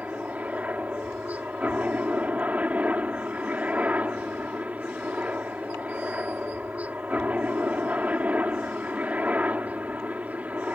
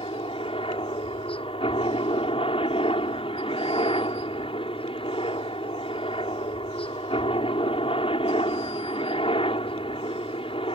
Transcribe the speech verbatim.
(no speech)